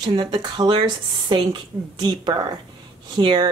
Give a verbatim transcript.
that the colors sank deeper here